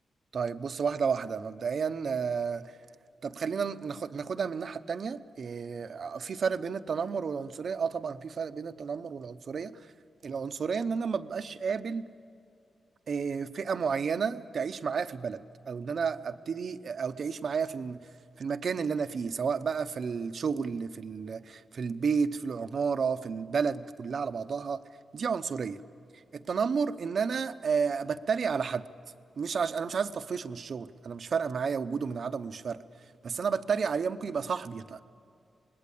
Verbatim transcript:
طيب بص، واحدة واحدة مبدئيا. آه، طب خلينا ناخد ناخدها من الناحية التانية. إيه، في فرق بين التنمر والعنصرية؟ اه طبعا في فرق بين التنمر والعنصرية. العنصرية ان انا ما ببقاش قابل إيه، فئة معينة تعيش معايا في البلد، او ان انا ابتدي او تعيش معايا في الم- في المكان اللي انا فيه، سواء بقى في الشغل، في ال- في البيت، في العمارة، في البلد كلها على بعضها. دي عنصرية. التنمر ان انا آه، بتريق على حد. مش عش... انا مش عايز اطفشه من الشغل، انا مش فارقه معايا وجوده من عدمه، مش فارقه. بس انا بتريق عليه، ممكن يبقى صاحبي.